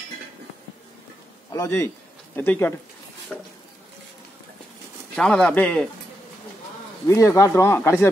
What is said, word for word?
hello G எத்தி காட்டு சேனலை அப்படியே வீடியோ காட்டுறோம் கடைசியாக